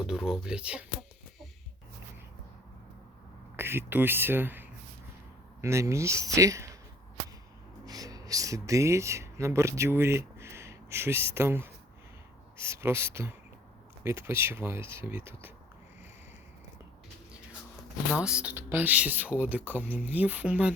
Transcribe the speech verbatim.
воду роблять. Квітуся на місці. Сидить на бордюрі. Щось там просто відпочиває собі тут. У нас тут перші сходи каменів у мене